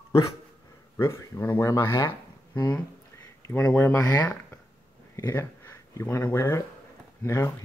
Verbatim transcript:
Roof, Roof, you want to wear my hat? Hmm? You want to wear my hat? Yeah? You want to wear it? No?